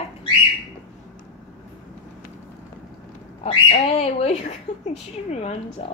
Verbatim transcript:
Oh, hey, where are you going? She runs off.